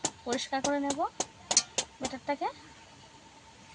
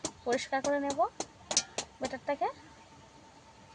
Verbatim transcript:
পরিষ্কার করে নেব ব্যাটারটাকে।